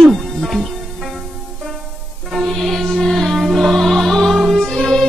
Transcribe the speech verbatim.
又一遍。